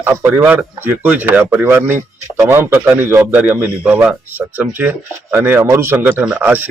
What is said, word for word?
આ પરિવાર જે કોઈ છે આ પરિવારની તમામ પ્રકારની જવાબદારી અમે નિભાવવા સક્ષમ છીએ અને અમારું સંગઠન આ